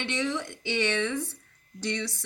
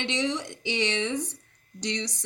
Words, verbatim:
do is do